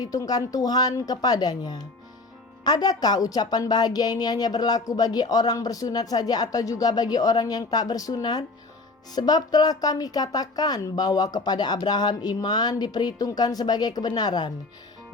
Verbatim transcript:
Perhitungkan Tuhan kepadanya. Adakah ucapan bahagia ini hanya berlaku bagi orang bersunat saja atau juga bagi orang yang tak bersunat? Sebab telah kami katakan bahwa kepada Abraham iman diperhitungkan sebagai kebenaran.